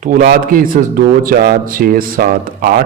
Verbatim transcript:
तो औलाद के हिस्से दो चार छः सात आठ